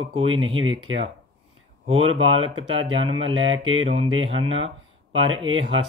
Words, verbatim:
ਕੋਈ ਨਹੀਂ ਵੇਖਿਆ। ਹੋਰ ਬਾਲਕ ਤਾਂ ਜਨਮ ਲੈ ਕੇ ਰੋਂਦੇ ਹਨ, ਪਰ ਇਹ ਹੱਸ